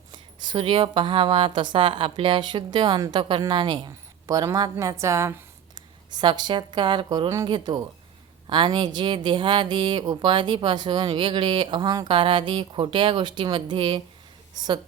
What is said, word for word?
सूर्य पाहावा तसा आपल्या शुद्ध अंतःकरणाने परमात्म्याचा साक्षात्कार करून घेतो आणि जे देहादी उपाधीपासून वेगळे अहंकारादी खोट्या गोष्टीमध्ये सत